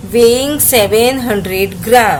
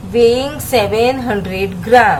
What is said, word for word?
weighing seven hundred grams.